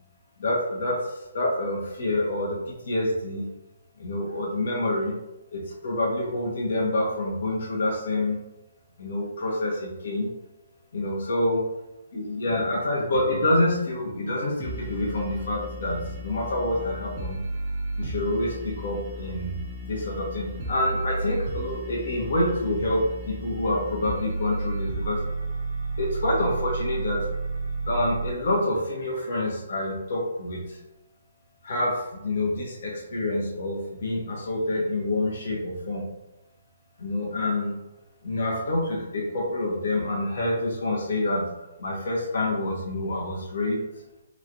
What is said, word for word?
that that that um, fear or the P T S D, you know, or the memory, it's probably holding them back from going through that same, you know, process again. You know, so yeah, at times, but it doesn't still it doesn't still take away from the fact that no matter what can happen, we should always speak up in this sort of thing. And I think uh, a, a way to help people who have probably gone through this, because it's quite unfortunate that um, a lot of female friends I talk with have, you know, this experience of being assaulted in one shape or form, you know, and you know, I've talked with a couple of them and heard this one say that my first time was, you know, I was raped,